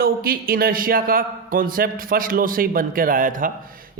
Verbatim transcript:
कि इनर्शिया का concept first law से ही बनकर आया था।